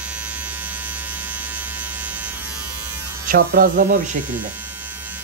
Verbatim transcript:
Çaprazlama bir şekilde.